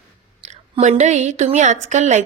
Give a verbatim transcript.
मंडळी, तुम्ही आजकाल